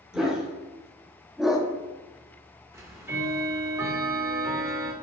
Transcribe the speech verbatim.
(no speech)